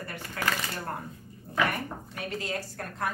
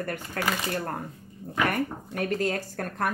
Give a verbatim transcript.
there's pregnancy alone. Okay? Maybe the ex is going to contact